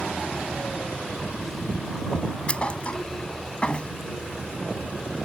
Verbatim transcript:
(no speech)